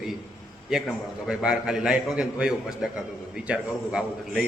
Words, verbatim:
એક નંબર હતો ભાઈ. બહાર ખાલી લાઈટ નહોતી ને તોય મસ્ત દેખાતું હતું. વિચાર કરું કે આવું લઈ